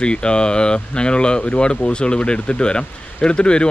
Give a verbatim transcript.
അങ്ങനെയുള്ള ഒരുപാട് കോഴ്സുകൾ ഇവിടെ എടുത്തിട്ട് വരാം എടുത്തിട്ട് വരുവാണെങ്കിൽ